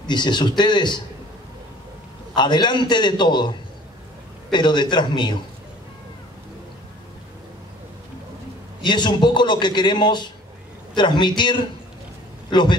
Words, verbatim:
Dices, ustedes adelante de todo, pero detrás mío. Y es un poco lo que queremos transmitir los veteranos.